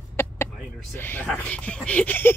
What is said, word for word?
I intercept back.